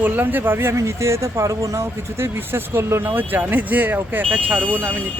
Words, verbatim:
বললাম যে ভাবি আমি নিতে যেতে পারবো না, ও কিছুতেই বিশ্বাস করলো না। ও জানে যে ওকে একা ছাড়বো না আমি নিতে